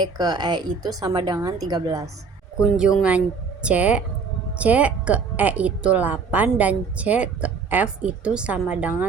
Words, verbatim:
ke E itu sama dengan tiga belas. Kunjungan C, C ke E itu delapan dan C ke F itu sama dengan